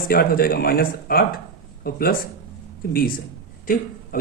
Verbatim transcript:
के आठ हो जाएगा माइनस आठ और प्लस बीस है, ठीक।